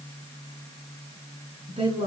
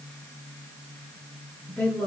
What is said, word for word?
They